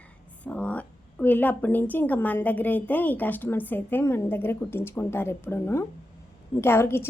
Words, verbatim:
So వీళ్ళు అప్పటి నుంచి ఇంకా మన దగ్గర అయితే ఈ కస్టమర్స్ అయితే మన దగ్గరే కుట్టించుకుంటారు ఎప్పుడూ. ఇంకెవరికి